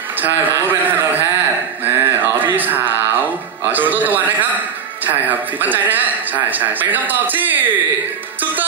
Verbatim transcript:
ใช่ผมก็เป็นทันตแพทย์นะอ๋อพี่สาวอ๋อตัวต้นตะวันนะครับใช่ครับมั่นใจนะฮะใช่ใช่เป็นคำตอบที่ถูกต้อง